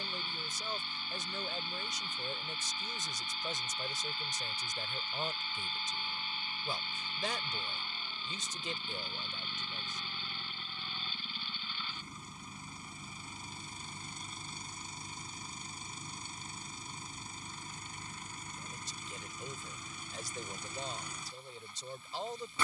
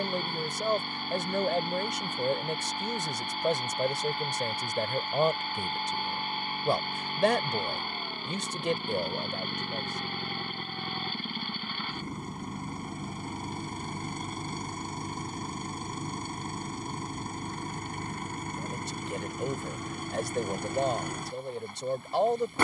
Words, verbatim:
landlady herself has no admiration for it and excuses its presence by the circumstances that her aunt gave it to her. Well, that boy used to get ill about twice a year. Wanted to get it over as they went along until they had absorbed all the